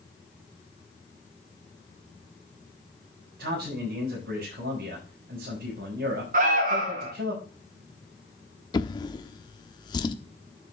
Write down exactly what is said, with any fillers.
Thompson Indians of British Columbia and some people in Europe thought that to kill a